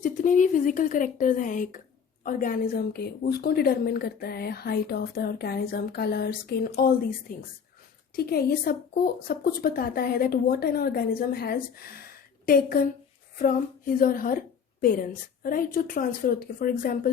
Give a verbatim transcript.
जितने भी physical characters हैं एक ऑर्गेनिज्म के, उसको डिटरमिन करता है height of the organism, colour, skin, all these things, ठीक है। ये सबको सब कुछ बताता है that what an organism has taken from his और हर पेरेंट्स, राइट, जो ट्रांसफर होती है। For example